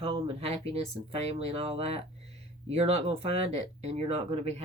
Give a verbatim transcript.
home and happiness and family and all that, you're not going to find it, and you're not going to be happy.